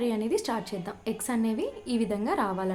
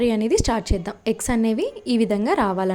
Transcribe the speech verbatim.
అనేది స్టార్ట్ చేద్దాం. ఎగ్స్ అనేవి ఈ విధంగా రావాలి.